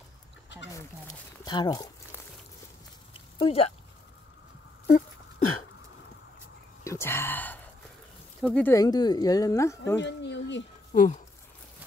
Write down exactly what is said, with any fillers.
달아요, 달아. 달아. 의자. 자, 저기도 앵두 열렸나? 언니, 언니, 여기. 응.